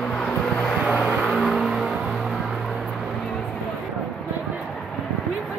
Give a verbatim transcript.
(no speech)